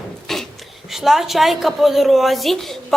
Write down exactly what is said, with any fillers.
Шла чайка по дорозі,